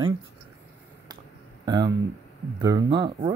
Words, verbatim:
length, and they're not right.